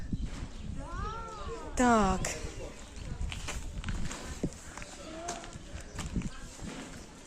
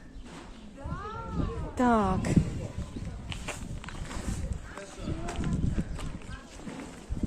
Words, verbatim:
Так.